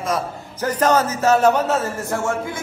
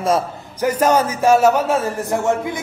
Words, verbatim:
Se estaban la banda del Nezahualpóyotl.